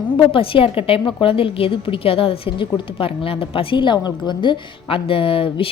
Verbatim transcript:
ரொம்ப பசியாக இருக்க டைமில் குழந்தைகளுக்கு எது பிடிக்காதோ அதை செஞ்சு கொடுத்து பாருங்களேன். அந்த பசியில் அவங்களுக்கு வந்து அந்த விஷயம்